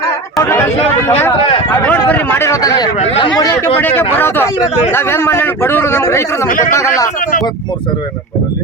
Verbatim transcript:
ನೋಡ್ಬರ್ರಿ ಮಾಡಿರೋದಂಗೆ ನಮ್ ಹೊಡಿಯಕ್ಕೆ ಬಡಿಯಕ್ಕೆ ಬರೋದು ನಾವೇನ್ ಮಾಡಿ ಬಡವರು ನಮ್ ರೈತರು ನಮ್ಗೆ ಗೊತ್ತಾಗಲ್ಲ. ಮೂವತ್ಮೂರು ಸರ್ವೆ ನಂಬರ್ ಅಲ್ಲಿ